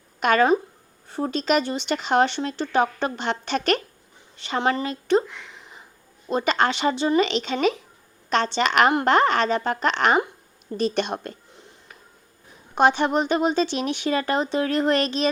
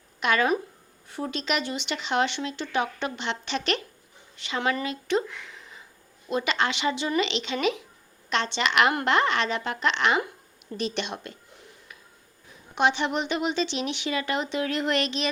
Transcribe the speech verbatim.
কারণ ফুটিকা জুসটা খাওয়ার সময় একটু টক টক ভাব থাকে, সামান্য একটু ওটা আসার জন্য এখানে কাঁচা আম বা আদা পাকা আম দিতে হবে। কথা বলতে বলতে চিনি শিরাটাও তৈরি হয়ে গিয়ে